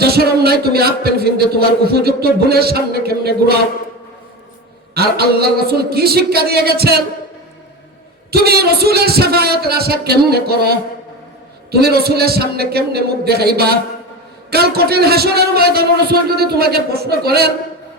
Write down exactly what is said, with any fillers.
লজ্জা শরম নাই তুমি হাফ প্যান্ট পিনতে তোমার উপযুক্ত বোনের সামনে কেমনে ঘুরাও? আর আল্লাহর রাসূল কি শিক্ষা দিয়ে গেছেন? তুমি রাসূলের শাফায়াতের আশা কেমনে করো? তুমি রাসূলের সামনে কেমনে মুখ দেখাইবা? কাল কঠিন হাসরের ময়দানে রাসূল যদি তোমাকে প্রশ্ন করেন